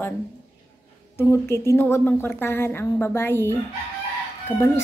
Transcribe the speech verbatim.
tungod kay tinuod mang kwartahan ang babayi kabalo